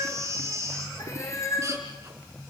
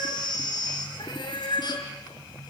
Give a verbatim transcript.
(no speech)